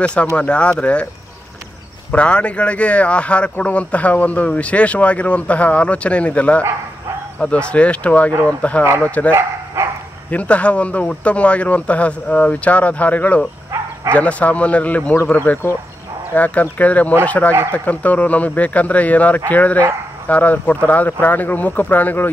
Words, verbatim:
ಸಾಮಾನ್ಯ. ಆದರೆ ಪ್ರಾಣಿಗಳಿಗೆ ಆಹಾರ ಕೊಡುವಂತಹ ಒಂದು ವಿಶೇಷವಾಗಿರುವಂತಹ ಆಲೋಚನೆ ಏನಿದೆಯಲ್ಲ, ಅದು ಶ್ರೇಷ್ಠವಾಗಿರುವಂತಹ ಆಲೋಚನೆ. ಇಂತಹ ಒಂದು ಉತ್ತಮವಾಗಿರುವಂತಹ ವಿಚಾರಧಾರೆಗಳು ಜನಸಾಮಾನ್ಯರಲ್ಲಿ ಮೂಡಿಬರಬೇಕು. ಯಾಕಂತ ಕೇಳಿದ್ರೆ ಮನುಷ್ಯರಾಗಿರ್ತಕ್ಕಂಥವ್ರು ನಮಗೆ ಬೇಕಂದರೆ ಏನಾದ್ರು ಕೇಳಿದ್ರೆ ಯಾರಾದರೂ ಕೊಡ್ತಾರೆ. ಆದರೆ ಪ್ರಾಣಿಗಳು, ಮೂಕ ಪ್ರಾಣಿಗಳು